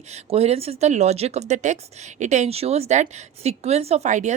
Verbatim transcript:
Coherence is the logic of the text. It ensures that sequence of ideas